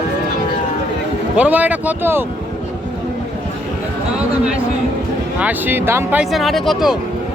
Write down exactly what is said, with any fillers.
বড় ভাই এটা কত? আশি। দাম পাইছেন হাটে কত?